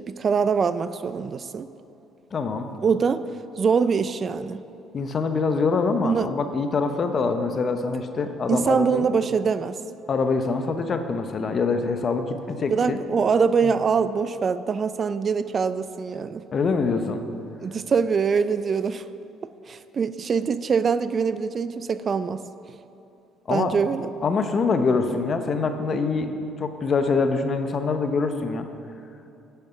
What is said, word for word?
bir karara varmak zorundasın. Tamam. O da zor bir iş yani. İnsanı biraz yorar ama Bunu, bak iyi tarafları da var. Mesela sana işte adam İnsan arabayı, bununla baş edemez. Arabayı sana satacaktı mesela ya da işte hesabı kilitleyecekti. Bırak o arabayı al, boş ver. Daha sen yine kârdasın yani. Öyle mi diyorsun? Tabii öyle diyorum. Şeyde çevrende güvenebileceğin kimse kalmaz. Ama, Bence öyle. Ama şunu da görürsün ya. Senin hakkında iyi, çok güzel şeyler düşünen insanları da görürsün ya.